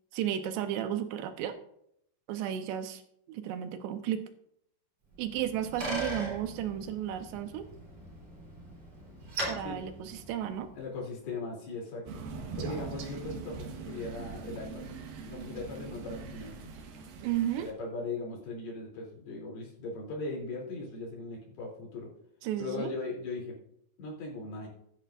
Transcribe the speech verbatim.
Si necesitas abrir algo súper rápido, pues ahí ya es literalmente con un clip. Y que es más fácil, digamos, tener un celular Samsung para el Sí, ecosistema, ¿no? el ecosistema, sí, exacto. Porque digamos, a mí me presupuesto tuviera el iPad. Digamos, el iPad es más barato que un iPhone. El Ujú. iPad vale, digamos, tres millones de pesos. Yo digo, "Listo, de pronto le invierto y eso ya sería un equipo a futuro". Sí, sí, Pero luego yo, sí. yo dije, no tengo un iPad.